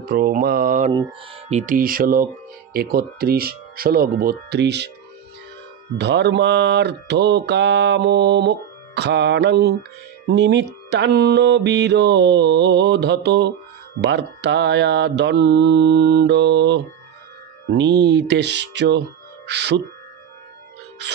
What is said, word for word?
প্রমাণ। ইতি শ্লোক একত্রিশ। শ্লোক বত্রিশ। ধর্মার্থ কাম মোক্ষাণং নিমিত্তান্ন বিরোধত বার্তায়া দণ্ড নীতেশ্চ